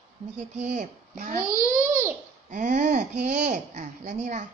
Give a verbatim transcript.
ไม่ใช่เทพนะเทพเออเทพอ่ะแล้วนี่ล่ะ